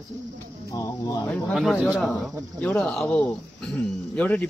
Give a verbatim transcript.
एउटा अब एउटा